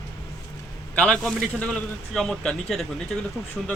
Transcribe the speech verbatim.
Colour কম্বিনেশনগুলো কিন্তু চমৎকার। নিচে দেখুন, নিচে কিন্তু খুব সুন্দর